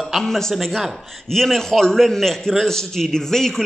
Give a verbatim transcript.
am na Sénégal yéenay xool lu leen neex ci réseaux sociaux yi di véhiculer